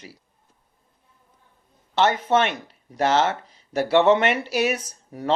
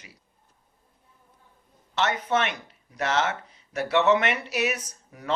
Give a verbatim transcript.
I find that the government is not